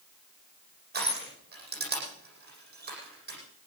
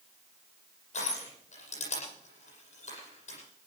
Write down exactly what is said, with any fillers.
(no speech)